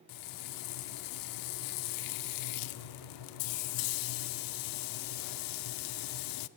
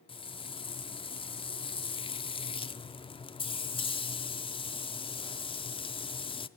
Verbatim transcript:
(no speech)